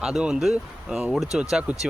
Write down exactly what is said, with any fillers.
அதுவும் வந்து ஒடிச்சு வச்சா குச்சி